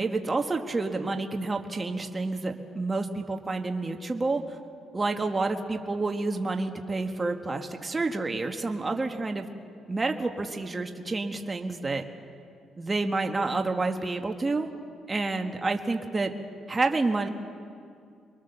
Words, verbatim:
It's also true that money can help change things that most people find immutable, like a lot of people will use money to pay for plastic surgery or some other kind of medical procedures to change things that they might not otherwise be able to. And I think that having money